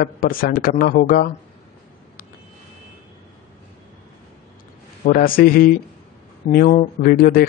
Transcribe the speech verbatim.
पर सेंड करना होगा। और ऐसे ही न्यू वीडियो देख